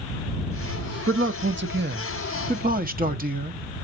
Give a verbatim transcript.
Good luck once again. Goodbye, Stardeer.